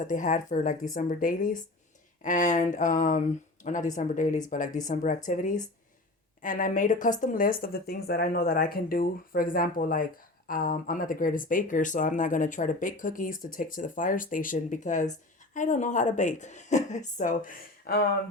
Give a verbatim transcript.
that they had for like December dailies, and um, or not December dailies, but like December activities. And I made a custom list of the things that I know that I can do. For example, like um, I'm not the greatest baker, so I'm not going to try to bake cookies to take to the fire station because I don't know how to bake. So um,